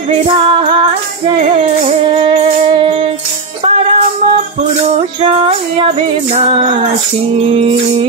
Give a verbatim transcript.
विराज परम पुरुष अविनाशी।